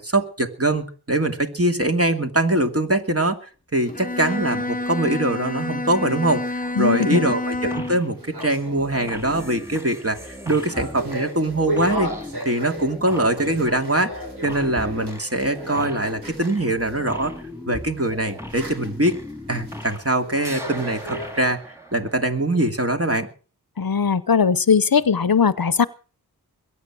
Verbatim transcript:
sốt, giật gân để mình phải chia sẻ ngay, mình tăng cái lượng tương tác cho nó thì chắc chắn là một có một ý đồ đó nó hông tốt rồi, đúng hông? Rồi ý đồ mà dẫn tới một cái trang mua hàng nào đó vì cái việc là đưa cái sản phẩm này nó tung hô quá đi, thì nó cũng có lợi cho cái người đăng quá. Cho nên là mình sẽ coi lại là cái tín hiệu nào nó rõ về cái người này để cho mình biết, à, đằng sau cái tin này thật ra là người ta đang muốn gì sau đó đó bạn. À, có là phải suy xét lại, đúng hông? Là tại sao